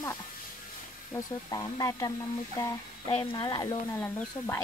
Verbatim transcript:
ạ. Lô số tám ba trăm năm mươi k. Đây em nói lại lô này là lô số bảy.